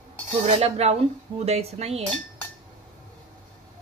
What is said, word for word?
खोबऱ्याला brown होऊ द्यायचं नाहीये.